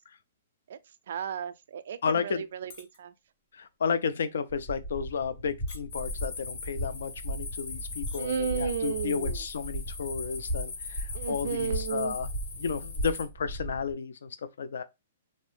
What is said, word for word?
It's tough. It, it can all I really, can, really be tough. All I can think of is like those uh, big theme parks that they don't pay that much money to these people, and then they have to deal with Mm. so many tourists and all these, Mhm. uh, you know, different personalities and stuff like that.